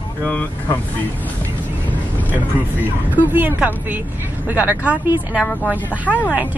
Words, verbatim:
Feeling comfy and poofy. Poofy and comfy. We got our coffees and now we're going to the High Line to